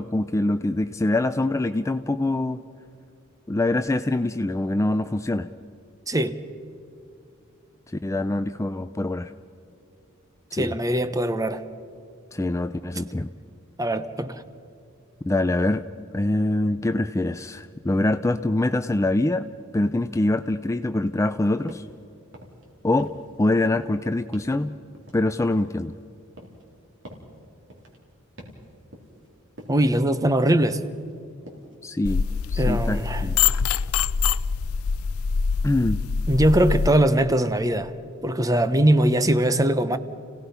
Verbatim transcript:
como que lo que, de que se vea la sombra le quita un poco la gracia de ser invisible, como que no, no funciona. Sí, Sí, ya no elijo poder volar. sí, la mayoría es poder volar. Sí, no tiene sentido. A ver, te toca. Dale, a ver, eh, ¿qué prefieres? ¿Lograr todas tus metas en la vida, pero tienes que llevarte el crédito por el trabajo de otros? ¿O poder ganar cualquier discusión, pero solo mintiendo? Uy, las dos están horribles. Sí, sí, Pero está. yo creo que todas las metas en la vida. Porque, o sea, mínimo ya si voy a hacer algo mal.